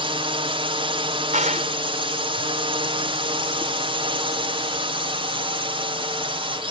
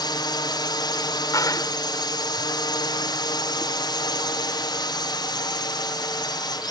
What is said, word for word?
(no speech)